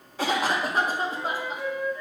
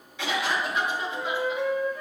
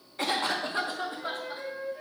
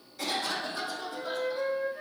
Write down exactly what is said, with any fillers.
(no speech)